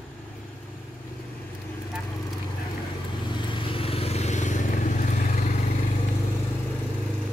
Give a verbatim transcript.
(no speech)